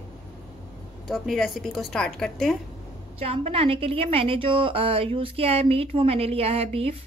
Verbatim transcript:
तो अपनी रेसिपी को स्टार्ट करते हैं। चांप बनाने के लिए मैंने जो यूज़ किया है मीट, वो मैंने लिया है बीफ।